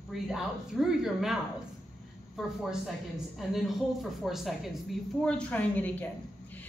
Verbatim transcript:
Breathe out through your mouth for four seconds and then hold for four seconds before trying it again.